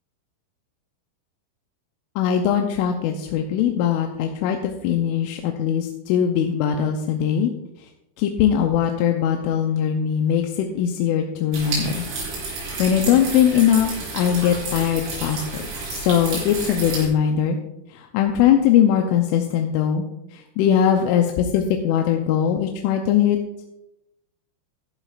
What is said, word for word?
I don't track it strictly, but I try to finish at least two big bottles a day. Keeping a water bottle near me makes it easier to remember. When I don't drink enough, I get tired faster. So it's a good reminder. I'm trying to be more consistent though. Do you have a specific water goal you try to hit?